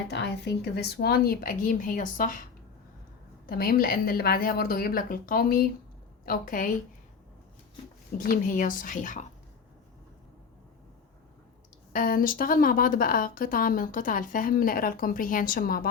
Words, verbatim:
I think this one يبقى جيم هي الصح. تمام، لان اللي بعدها برضو يجيب لك القومي. اوكي، جيم هي الصحيحة. آه نشتغل مع بعض بقى قطعة من قطع الفهم، نقرا الكومبريهنشن مع بعض.